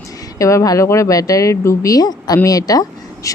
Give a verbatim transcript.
এবার ভালো করে ব্যাটারে ডুবিয়ে আমি এটা